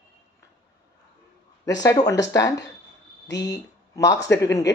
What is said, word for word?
Let's try to understand the marks that we can get